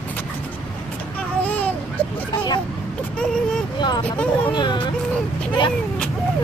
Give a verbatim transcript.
Ya, tapi bohongnya. Ya.